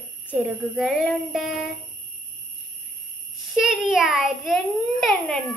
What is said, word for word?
ചിറകുകളുണ്ട്. ശരിയായ രണ്ടെണ്ണം.